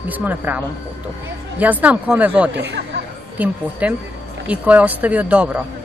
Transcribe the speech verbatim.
Mi smo na pravom putu. Ja znam kome vodi tim putem i ko je ostavio dobro